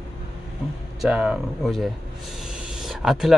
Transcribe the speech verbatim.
짠, 이제 아틀라